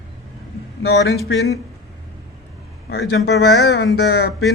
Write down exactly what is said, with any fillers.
The orange pin uh, jumper wire on the pin